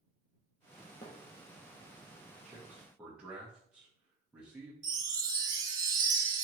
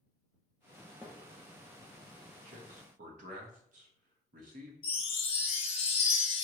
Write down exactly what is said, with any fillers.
Checks or drafts received.